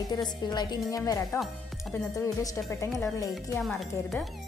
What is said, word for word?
റെസിപ്പികളായിട്ട് ഇനി ഞാൻ വരാം കേട്ടോ. അപ്പോൾ ഇന്നത്തെ വീഡിയോ ഇഷ്ടപ്പെട്ടെങ്കിൽ എല്ലാവരും ലൈക്ക് ചെയ്യാൻ മറക്കരുത്.